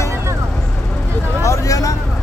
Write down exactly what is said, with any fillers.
और जो है ना